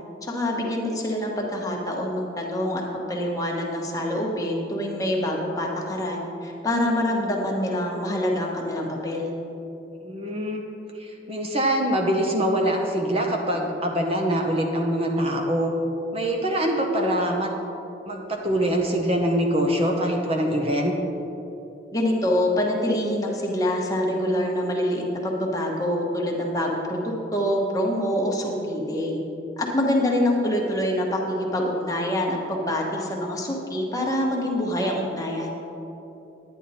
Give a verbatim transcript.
Tsaka bigyan din sila ng pagkakataon magtanong at magpaliwanag ng saloobin tuwing may bagong patakaran para maramdaman nilang mahalaga ang kanilang papel. Hmm. Minsan, mabilis mawala ang sigla kapag abala na ulit ang mga tao. May paraan pa para mat- magpatuloy ang sigla ng negosyo kahit walang event? Ganito, panatilihin ang sigla sa regular na maliliit na pagbabago tulad ng bagong produkto, promo o suki day. At maganda rin ang tuloy-tuloy na pakikipag-ugnayan at pagbati sa mga suki para maging buhay ang ugnayan.